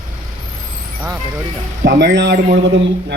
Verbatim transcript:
Tamil Nadu മുഴുവതും